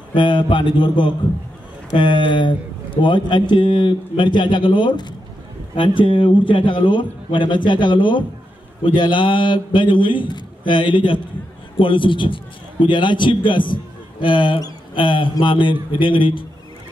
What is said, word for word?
pande jor gok woj ance mercia tagalor ance wurcia tagalor wala mercia tagalor ujala banya wuri ilija ko suci ujala cheap gas mamen dengrit